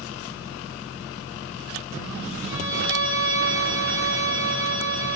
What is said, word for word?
(no speech)